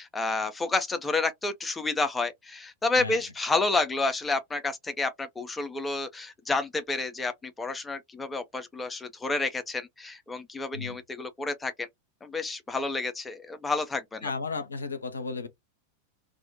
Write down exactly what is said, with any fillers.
আ ফোকাসটা ধরে রাখতেও একটু সুবিধা হয়। তবে বেশ হ্যাঁ। ভালো লাগলো আসলে আপনার কাছ থেকে আপনার কৌশলগুলো জানতে পেরে যে আপনি পড়াশোনার কিভাবে অভ্যাসগুলো আসলে ধরে রেখেছেন এবং কিভাবে হুম। নিয়মিত এগুলো করে থাকেন। বেশ ভালো লেগেছে। ভালো থাকবেন হ্যাঁ, আপনি। আমারও আপনার সাথে কথা বলে